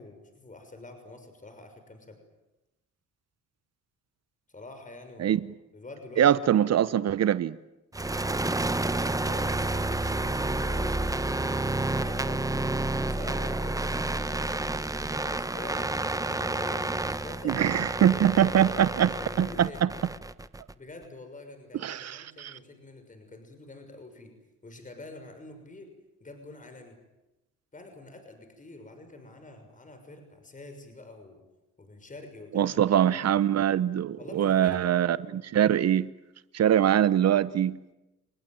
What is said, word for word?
وشوفوا احسن لاعب في مصر بصراحه اخر كام سنه بصراحه يعني. ايه الواد ايه دلوقتي اكتر ماتش اصلا فاكرها فيه؟ بجد والله كان جميل جميل مش فاكر مشيت منه تاني، كان زيزو جامد قوي فيه. وشيكابالا مع انه كبير جاب جون عالمي، فاحنا كنا اتقل بكتير. وبعدين كان معانا معانا فرقه اساسي بقى و... وبن شرقي وبتاع. مصطفى محمد والله كنا فرقه. وبن شرقي. شرقي معانا دلوقتي.